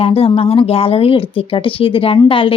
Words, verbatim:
അല്ലാണ്ട് നമ്മൾ അങ്ങനെ ഗാലറിയിൽ എടുത്തേക്കാട്ട് ചെയ്ത് രണ്ടാളുടെ